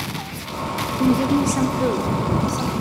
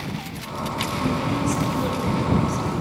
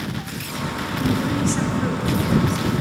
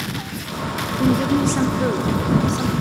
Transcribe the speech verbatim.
Can you give me some food? Some